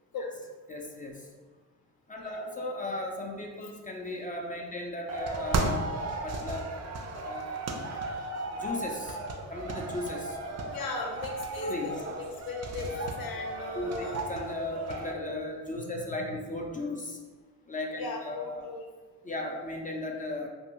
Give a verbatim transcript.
Yes, yes, yes. And also, uh, some peoples can be uh, maintain that uh, uh, particular uh, juices. Coming to the juices, Yeah, mixed drinks, vegetables, mixed vegetables, and drinks uh, and the particular juices like fruit juice, like and yeah, fruit uh, juice. yeah, maintain that. Uh,